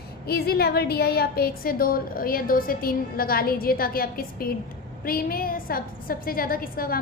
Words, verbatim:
easy level D I आप एक से दो या दो से तीन लगा लीजिए ताकि आपकी स्पीड प्री में सब सबसे ज़्यादा किसका काम